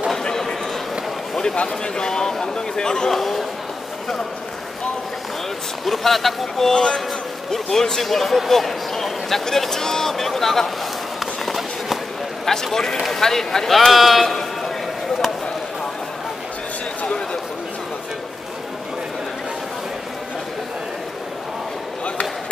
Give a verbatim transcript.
머리 박으면서 엉덩이 세우고. 옳지. 무릎 하나 딱 꽂고. 무릎, 옳지. 무릎 꽂고. 자, 그대로 쭉 밀고 나가. 다시 머리 밀고 다리, 다리 잡고.